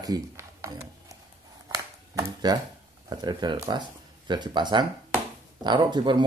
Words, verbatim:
lagi ya. Ini sudah baterai sudah lepas, sudah dipasang, taruh di permukaan